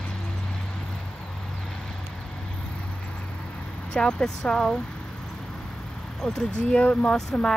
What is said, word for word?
Tchau, pessoal. Outro dia eu mostro mais.